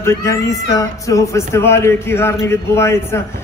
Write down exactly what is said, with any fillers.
До Дня міста цього фестивалю, який гарний відбувається